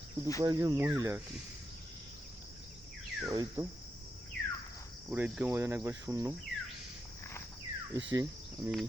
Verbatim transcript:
শুধু কয়েকজন মহিলা আর কি। তো ওই তো পুরো ঈদগাহ ময়দান একবার শূন্য। এসে আমি